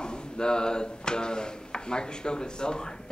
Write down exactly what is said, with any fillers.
The, the microscope itself?